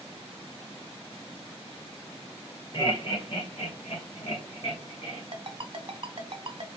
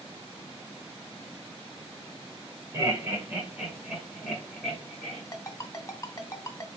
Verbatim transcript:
(no speech)